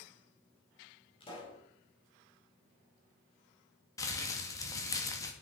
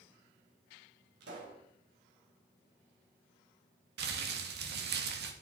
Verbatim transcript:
(no speech)